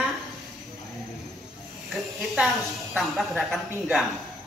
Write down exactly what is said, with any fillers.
Kita harus tambah gerakan pinggang.